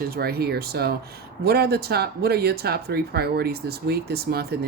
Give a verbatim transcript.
right here. So what are the top, what are your top three priorities this week, this month, and